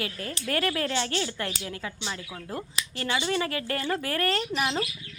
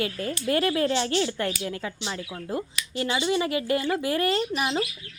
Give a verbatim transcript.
ಗೆಡ್ಡೆ ಬೇರೆ ಬೇರೆಯಾಗಿ ಇಡ್ತಾ ಇದ್ದೇನೆ ಕಟ್ ಮಾಡಿಕೊಂಡು. ಈ ನಡುವಿನ ಗೆಡ್ಡೆಯನ್ನು ಬೇರೆ ನಾನು